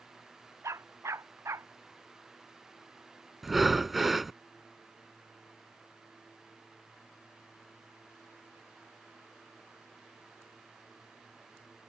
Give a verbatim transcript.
(no speech)